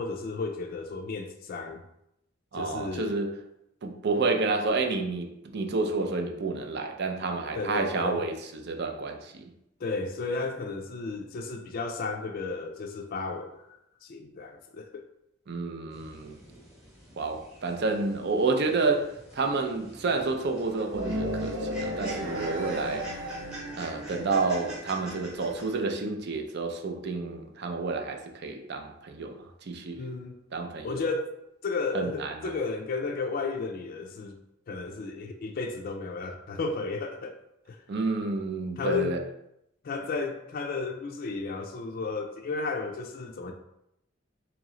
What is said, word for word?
或者是会觉得说面子上，就是、哦、就是不不会跟他说，哎、欸，你你你做错了，所以你不能来，但他们还他还想要维持这段关系。对，所以他可能是就是比较伤这个就是发文心这样子。嗯，哇，反正我我觉得他们虽然说错过这个婚姻很可惜的，但是如果未来呃等到他们这个走出这个心结之后，说不定他们未来还是可以当朋友嘛，继续当朋友。嗯、我觉得这个很难，这个人跟那个外遇的女人是可能是一一辈子都没有当过朋友的。嗯，对对对。他在他的故事里描述说，因为他有就是怎么